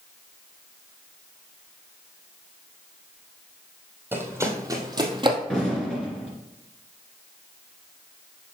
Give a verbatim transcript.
(no speech)